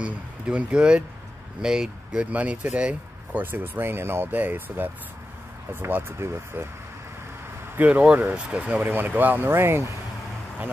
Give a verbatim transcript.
I'm doing good. Made good money today. Of course, it was raining all day, so that has a lot to do with the good orders, because nobody want to go out in the rain.